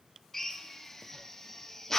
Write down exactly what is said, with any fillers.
(no speech)